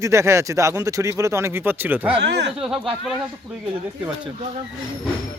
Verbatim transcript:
দেখা যাচ্ছে, তো আগুন তো ছড়িয়ে পড়লে তো অনেক বিপদ ছিল তো। হ্যাঁ বিপদ ছিল, সব গাছপালা সব পুড়ে গিয়েছে দেখতে পাচ্ছেন।